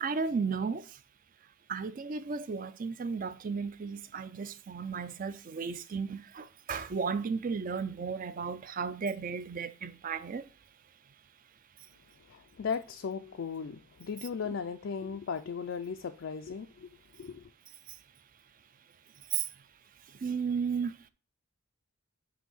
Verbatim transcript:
I don't know. I think it was watching some documentaries. I just found myself wasting, wanting to learn more about how they built their empire. That's so cool. Did you learn anything particularly surprising? Hmm,